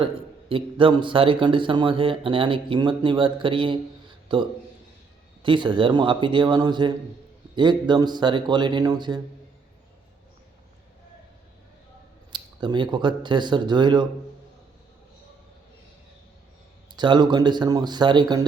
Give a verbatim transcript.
એકદમ સારી કન્ડિશનમાં છે અને આની કિંમતની વાત કરીએ તો ત્રીસ હજારમાં આપી દેવાનું છે. એકદમ સારી ક્વોલિટીનું છે. તમે એક વખત થ્રેસર જોઈ લો. ચાલુ કન્ડિશનમાં, સારી કન્ડિશન